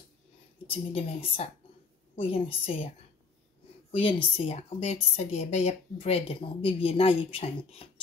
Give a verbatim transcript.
nti me de me nsa wo ye ne se ya wo ye ne se ya obet se de be bread no be wie na ye twan